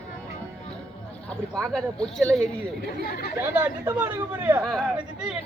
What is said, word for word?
அப்படி பார்க்காத பொச்செல்லாம் எரியுது.